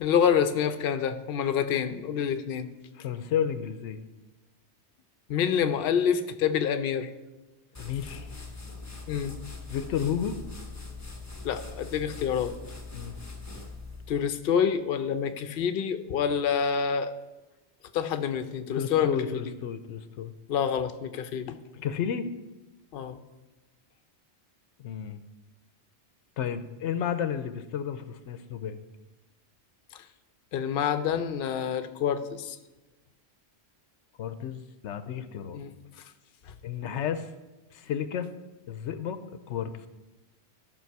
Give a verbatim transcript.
اللغة الرسمية في كندا هما لغتين، قول الاتنين. الفرنسية والإنجليزية. مين اللي مؤلف كتاب الأمير؟ أمير. مم. فيكتور هوجو. لا، اديك اختيارات. تولستوي ولا ماكيافيلي ولا اختار حد من الاثنين، تولستوي ولا تولستوي ماكيافيلي؟ تولستوي تولستوي لا غلط، ماكيافيلي. كفيلي. اه مم. طيب ايه المعدن اللي بيستخدم في تصنيع السودان؟ المعدن آه، الكوارتز. كوارتز. لا هديك اختيارات. مم. النحاس، السيليكا، الزئبق، الكوارتز.